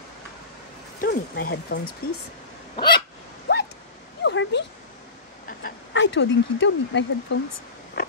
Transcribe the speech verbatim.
Don't eat my headphones, please. What? What? You heard me? I told Inky, don't eat my headphones.